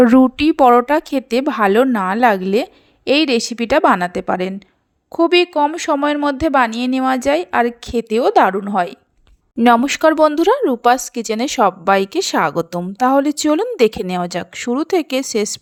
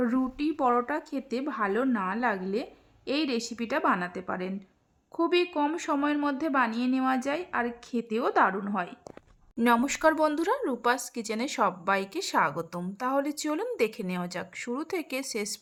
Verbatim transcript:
রুটি পরোটা খেতে ভালো না লাগলে এই রেসিপিটা বানাতে পারেন। খুবই কম সময়ের মধ্যে বানিয়ে নেওয়া যায় আর খেতেও দারুণ হয়। নমস্কার বন্ধুরা, রূপাস কিচেনে সবাইকে স্বাগতম। তাহলে চলুন দেখে নেওয়া যাক শুরু থেকে শেষ